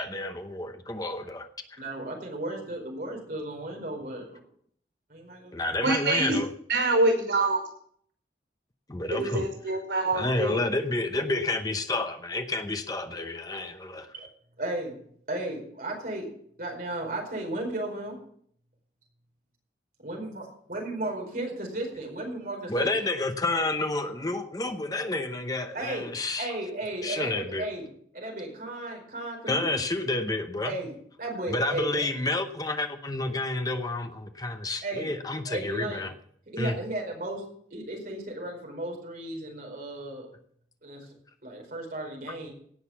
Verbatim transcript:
Goddamn the Warriors. Come on, dog. Now I think the Warriors still the Warriors still gonna win though, but they might go. Nah, they might win. Now we don't. But I ain't gonna lie, that bit that bit can't be stopped, man. It can't be stopped, baby. I ain't gonna lie. Hey, hey, I take goddamn, I take Wemby over him. Wemby, Wemby more consistent. Wemby more consistent. Well, that nigga Khan knew, knew, knew, but that nigga done got. Hey, uh, hey, hey, shoot hey, that bit. Hey, and that bit Khan, Khan, Khan shoot that bit, bro. Hey, that boy. But hey, I believe hey, Melk gonna have one of the games. That's why I'm, I'm kind of scared. Hey, I'm taking hey, rebound. He, mm. had, he had the most. He, they say he set the record for the most threes in the uh, in this, like first start of the game.